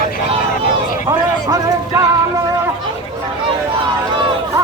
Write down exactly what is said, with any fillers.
ঘরে ঘরে